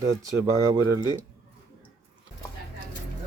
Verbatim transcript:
এটা হচ্ছে বাঘাবৈরালী।